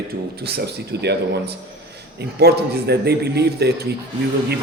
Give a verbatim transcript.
to, to substitute the other ones. Important is that they believe that we, we will give